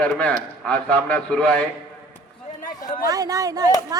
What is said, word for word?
दरम्यान हा सामना सुरू आहे. नाही नाही नाही